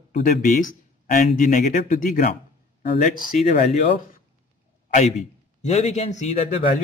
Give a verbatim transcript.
to the base and the negative to the ground. Now let's see the value of I B. Here we can see that the value